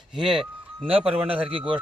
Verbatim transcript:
हे न परवडण्यासारखी गोष्ट